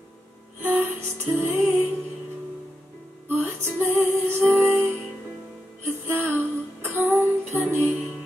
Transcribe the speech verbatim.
Last to leave, what's misery without company?